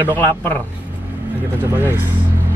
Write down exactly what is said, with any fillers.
Dok lapar. Nah, kita coba guys.